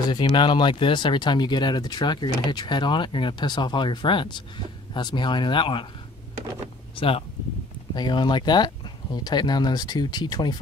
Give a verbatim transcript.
If you mount them like this, every time you get out of the truck, you're going to hit your head on it, you're going to piss off all your friends. Ask me how I know that one. So, they go in like that, and you tighten down those two T twenty-five